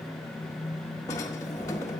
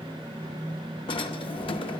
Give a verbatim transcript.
(no speech)